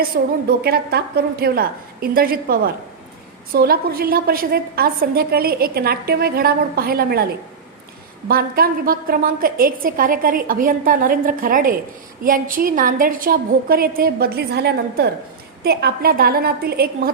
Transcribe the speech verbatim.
सोडून डोक्याला ताप करून ठेवला इंद्रजित पवार. सोलापूर जिल्हा परिषदेत आज संध्याकाळी एक नाट्यमय घडामोड पाहायला मिळाली. बांधकाम विभाग क्रमांक एक चे कार्यकारी अभियंता नरेंद्र खराडे यांची नांदेडच्या भोकर येथे बदली झाल्यानंतर ते आपल्या दालनातील एक